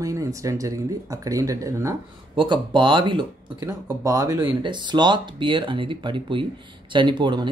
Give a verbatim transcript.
Incident జరిగింది. అక్కడ ఏంటంటే ఒక బావిలో ఓకేనా ఒక బావిలో ఏంటంటే స్లాత్ బియర్ అనేది పడిపోయి చనిపోవడం అనేది